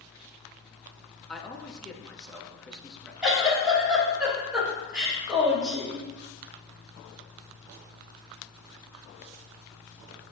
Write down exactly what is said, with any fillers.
I always give myself a Christmas present. Oh, gee.